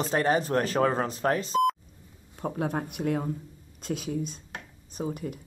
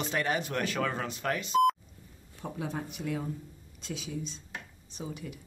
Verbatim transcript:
estate ads where they show everyone's face. Pop Love actually on. Tissues. Sorted.